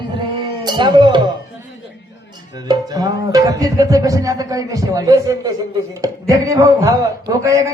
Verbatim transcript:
कथीत करते बेसन आता काही बेसे वाले बेसन बेसन बेसन देखली भाऊ तो काय